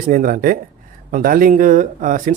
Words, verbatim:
ఏంటంటే మన darling since